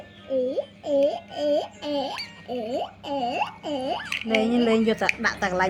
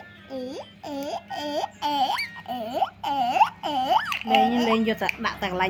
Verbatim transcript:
lên lên vô đặt tại lại